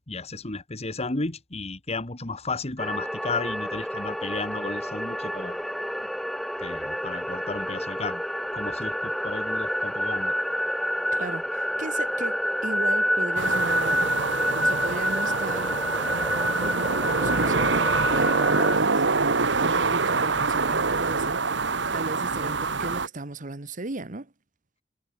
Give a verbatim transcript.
y haces una especie de sándwich y queda mucho más fácil para masticar y no tenés que andar peleando con el sándwich para, para, para cortar un pedazo de carne. Como si es que por ahí tendrías que estar peleando. Claro, que, es, que igual podrías no, o sea, podría no estar tal vez estar un poco, que es lo que estábamos hablando ese día, ¿no?